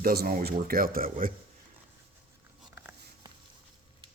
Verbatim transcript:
Doesn't always work out that way.